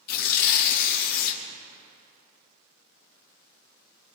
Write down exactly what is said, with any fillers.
(no speech)